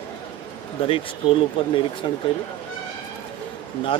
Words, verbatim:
દરેક સ્ટોલ ઉપર નિરીક્ષણ કર્યું.